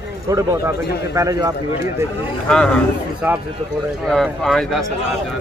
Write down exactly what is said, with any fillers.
थोड़े बहुत आते क्योंकि पहले जो आपकी वीडियो देखी हाँ हाँ उस हिसाब से तो थोड़े पाँच दस हज़ार